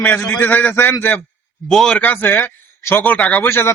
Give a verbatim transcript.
message দিতে চাইতেছেন যে বউয়ের কাছে সকল টাকা পয়সা